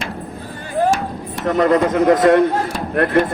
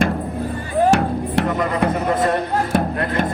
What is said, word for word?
আমার কথা শুরু করছেন।